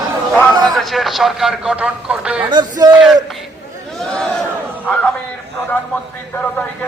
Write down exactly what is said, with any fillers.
বাংলাদেশের সরকার গঠন করবে আগামীর প্রধানমন্ত্রী তেরো তারিখে